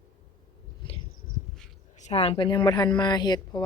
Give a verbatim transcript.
สร้างเพิ่นยังบ่ทันมาเฮ็ดเพราะ